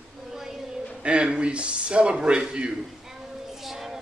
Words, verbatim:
and we celebrate you